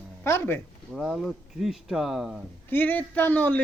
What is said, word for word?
পারবে? ওরা হলো খ্রিস্টান। খ্রিস্টান